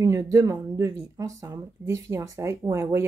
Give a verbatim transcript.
une demande de vie ensemble, des fiançailles ou un voyage